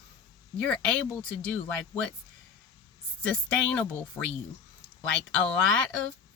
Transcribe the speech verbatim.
you're able to do, like what's sustainable for you. Like a lot of